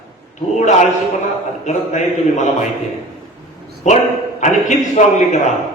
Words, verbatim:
थोडा आळशीपणा करत नाही तुम्ही मला माहिती आहे, पण आणखीन स्ट्रॉंगली करा.